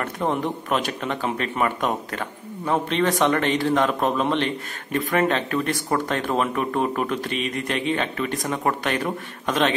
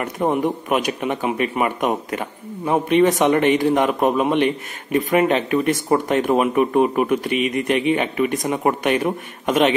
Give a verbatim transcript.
ಮಾಡ್ತೀರಾ ಒಂದು ಪ್ರಾಜೆಕ್ಟ್ ಅನ್ನ ಕಂಪ್ಲೀಟ್ ಮಾಡ್ತಾ ಹೋಗ್ತೀರಾ. ನಾವು ಪ್ರೀವಿಯಸ್ ಆಲ್ರೆಡಿ ಐದರಿಂದ ಆರು ಪ್ರಾಬ್ಲಮ್ ಅಲ್ಲಿ ಡಿಫ್ರೆಂಟ್ ಆಕ್ಟಿವಿಟೀಸ್ ಕೊಡ್ತಾ ಇದ್ರು, one to two two to three ಈ ರೀತಿಯಾಗಿ ಆಕ್ಟಿವಿಟೀಸ್ ಅನ್ನ ಕೊಡ್ತಾ ಇದ್ರು. ಅದರ